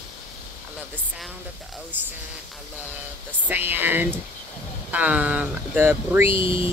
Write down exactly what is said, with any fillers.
I love the sound of the ocean. I love the sand, um, the breeze.